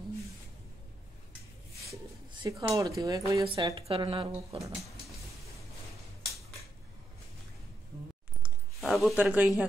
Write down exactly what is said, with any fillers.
सिखावरती है कोई सेट करना वो करना। अब उतर गई है